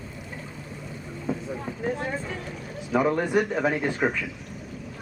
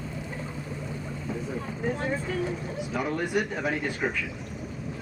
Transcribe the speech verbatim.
Lizard. It's not a lizard of any description.